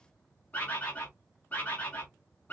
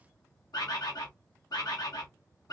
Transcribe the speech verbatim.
(no speech)